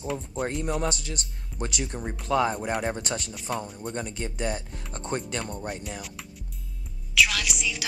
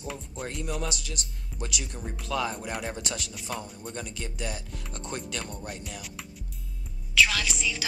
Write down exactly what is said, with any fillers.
or, or email messages, but you can reply without ever touching the phone. And we're going to give that a quick demo right now. Drive saved